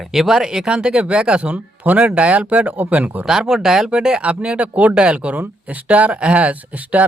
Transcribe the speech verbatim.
এবার এখান থেকে ব্যাক আসুন, ফোনের ডায়াল প্যাড ওপেন করুন, তারপর ডায়াল প্যাডে আপনি একটা কোড ডায়াল করুন, স্টার হ্যাশ স্টার